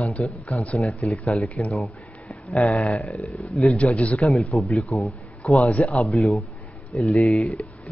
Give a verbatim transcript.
kanzunetti l-iktar li kienu l-ġaġġis u kemm il-pubbliku kważi qablu li